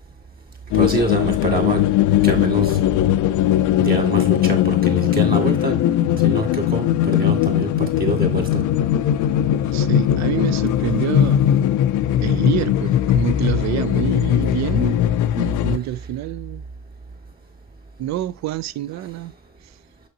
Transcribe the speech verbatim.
Pero sí, o sea, me esperaba que al menos dieran más lucha porque ni siquiera en la vuelta, si no me equivoco, perdieron también el partido de vuelta. Sí, a mí me sorprendió el Liverpool, como que los veía muy bien, como que al final no jugaban sin ganas.